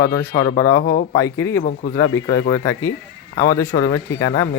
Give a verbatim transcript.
উৎপাদন সরবরাহ পাইকারি এবং খুচরা বিক্রয় করে থাকি। আমাদের শোরুমের ঠিকানা